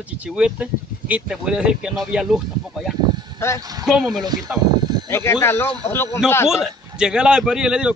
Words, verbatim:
Chichihuite y te voy a decir que no había luz tampoco allá. ¿Eh? ¿Cómo me lo quitaban? Es no que pude, lo, lo no pude. Llegué a la barbería y le digo,